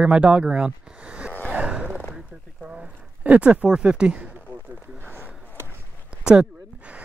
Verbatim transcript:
my dog around. three fifty, Carl? It's a four fifty. It's a